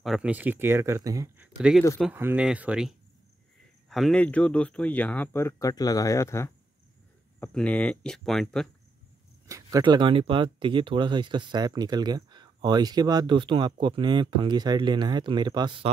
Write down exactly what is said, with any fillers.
और अपनी इसकी केयर करते हैं। तो देखिए दोस्तों, हमने सॉरी हमने जो दोस्तों यहाँ पर कट लगाया था अपने इस पॉइंट पर, कट लगाने के बाद देखिए थोड़ा सा इसका सैप निकल गया। और इसके बाद दोस्तों आपको अपने फंगीसाइड लेना है। तो मेरे पास